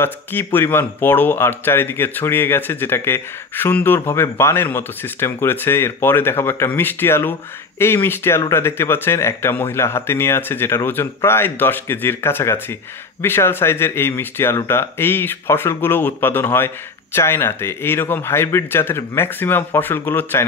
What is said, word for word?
কি পরিমাণ বড় আর চারিদিকে ছড়িয়ে গেছে, যেটাকে সুন্দরভাবে বানের মতো সিস্টেম করেছে। এরপরে দেখাবো একটা মিষ্টি আলু। এই মিষ্টি আলুটা দেখতে পাচ্ছেন একটা মহিলা হাতে নিয়ে আছে, যেটার ওজন প্রায় দশ কেজির কাছাকাছি। বিশাল সাইজের এই মিষ্টি আলুটা। এই ফসলগুলো উৎপাদন হয় চায়নাতে। এইরকম হাইব্রিড জাতের ম্যাক্সিমাম ফসলগুলো চায়না